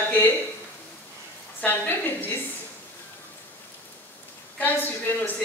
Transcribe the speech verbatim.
C'est en deux mille dix, quand je suis venue au